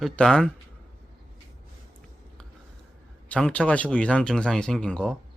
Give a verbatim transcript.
일단 장착하시고 이상 증상이 생긴 거